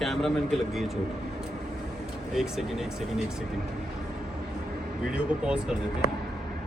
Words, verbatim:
Cameraman के लग गई है चोट। एक सेकंड एक सेकंड एक सेकंड वीडियो को पॉज कर देते हैं।